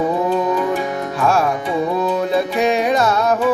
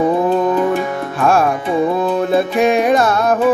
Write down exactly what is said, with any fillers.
हा कोल खेळा हो